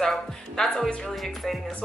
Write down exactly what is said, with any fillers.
So that's always really exciting as well.